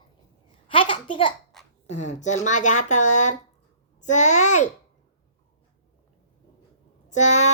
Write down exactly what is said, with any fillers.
हाय का तिकडं चल माझ्या हातावर चल चल